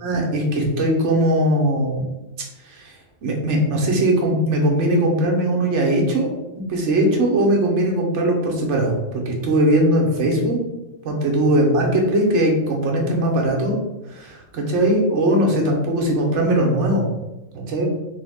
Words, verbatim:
Ah, es que estoy como, me- me- no sé si com- me conviene comprarme uno ya hecho, un P C hecho, o me conviene comprarlos por separado, porque estuve viendo en Facebook, ponte tú en Marketplace, que hay componentes más baratos, ¿cachai? O no sé tampoco si comprarme los nuevos, ¿cachai?